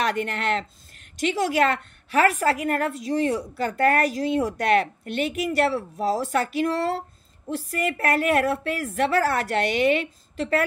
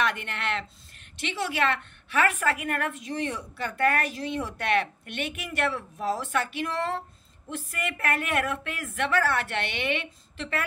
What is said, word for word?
ला देना है। ठीक हो गया। हर साकिन हरफ यूं ही करता है, यूं ही होता है, लेकिन जब वाव साकिन हो उससे पहले हरफ पे ज़बर आ जाए तो पहले